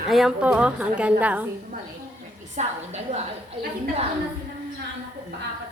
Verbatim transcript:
Ayan po, oh. Ang ganda, oh. Isa o dalawa. Ay, hindi na.